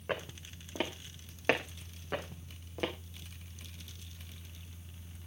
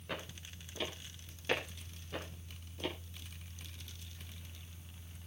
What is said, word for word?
(no speech)